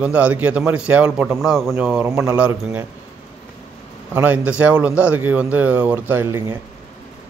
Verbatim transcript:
வந்து அதுக்கு ஏற்ற மாதிரி சேவல் போட்டோம்னா கொஞ்சம் ரொம்ப நல்லா இருக்குங்க. ஆனால் இந்த சேவல் வந்து அதுக்கு வந்து ஒர்த்தா இல்லைங்க.